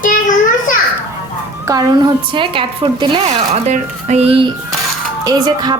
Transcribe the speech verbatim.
কারণ হচ্ছে cat food দিলে ওদের এই এই যে খাবার